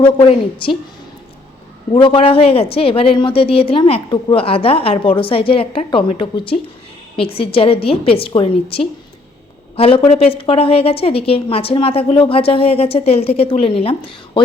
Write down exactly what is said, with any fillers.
গুঁড়ো করে নিচ্ছি। গুঁড়ো করা হয়ে গেছে। এবার এর মধ্যে দিয়ে দিলাম এক টুকরো আদা আর বড় সাইজের একটা টমেটো কুচি মিক্সির জারে দিয়ে পেস্ট করে নিচ্ছি। ভালো করে পেস্ট করা হয়ে গেছে। এদিকে মাছের মাথাগুলোও ভাজা হয়ে গেছে, তেল থেকে তুলে নিলাম। ওই